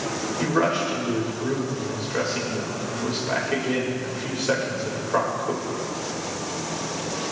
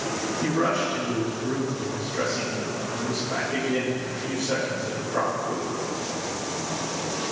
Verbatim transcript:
He rushed into his room, his dressing room, and was back again a few seconds at the front door.